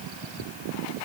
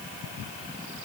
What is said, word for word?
(no speech)